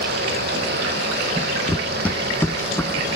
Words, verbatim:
(no speech)